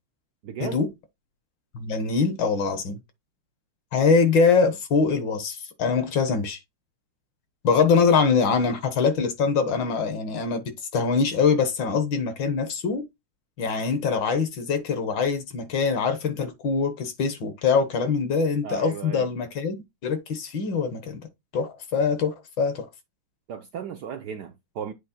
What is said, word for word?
بجد؟ هدوء على النيل، اه والله العظيم حاجة فوق الوصف. أنا ما كنتش عايز أمشي. بغض النظر عن عن حفلات الستاند اب، أنا ما يعني أنا ما بتستهونيش قوي، بس أنا قصدي المكان نفسه. يعني أنت لو عايز تذاكر وعايز مكان، عارف أنت الكوورك سبيس وبتاع وكلام من ده، أنت ايوه ايوه. أفضل مكان تركز فيه هو المكان ده. تحفة تحفة تحفة. طب استنى سؤال هنا، هو